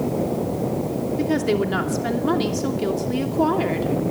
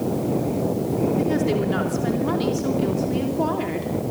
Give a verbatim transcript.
because they would not spend money so guiltily acquired.